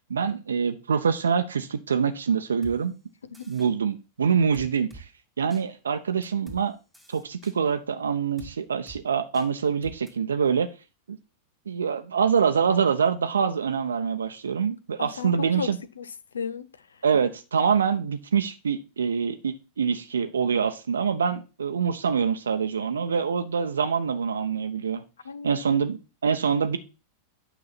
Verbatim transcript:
Ben e, profesyonel küslük tırnak içinde söylüyorum. Buldum. Bunu mucidiyim. Yani arkadaşıma toksiklik olarak da anlaşı, şey- a- anlaşılabilecek şekilde böyle ya, azar azar azar azar daha az önem vermeye başlıyorum. Ve Ay sen aslında çok benim için toksikmişsin. evet tamamen bitmiş bir e, i- ilişki oluyor aslında ama ben e, umursamıyorum sadece onu ve o da zamanla bunu anlayabiliyor. En sonunda en sonunda bir